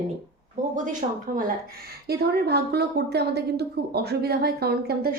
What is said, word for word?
বহুপদী সংখ্যামালা এই ধরনের ভাগগুলো করতে আমাদের কিন্তু খুব অসুবিধা হয়, কারণ কি আমাদের